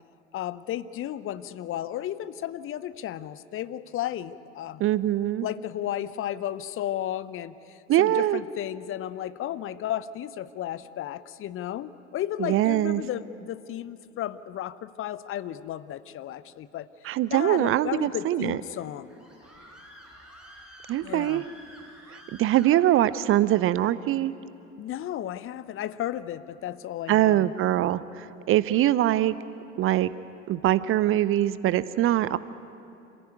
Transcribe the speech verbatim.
Um, they do once in a while, or even some of the other channels, they will play, um, Mhm. like the Hawaii Five-O song and some Yeah. different things, and I'm like, "Oh my gosh, these are flashbacks," you know? Or even like, do you remember Yes. the the themes from The Rockford Files? I always loved that show actually, but I that had don't, a I don't think very I've good seen theme it. song. Yeah. Okay. D have you ever watched Sons of Anarchy? No, I haven't. I've heard of it, but that's all I Oh, know. girl. If you like like biker movies, but it's not